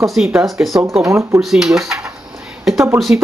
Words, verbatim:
cositas que son como unos pulsillos. Estos pulsitos